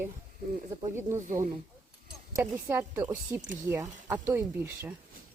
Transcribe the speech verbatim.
заповідну зону. п'ятдесят осіб є, а то і більше.